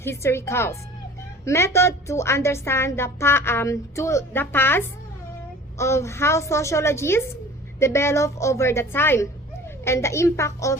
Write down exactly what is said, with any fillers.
historicals. Method to understand the, pa um, to the past of how sociologists develop over the time and the impact of